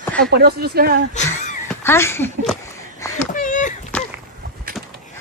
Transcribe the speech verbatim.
Apa dia sudah sekarang? Hah?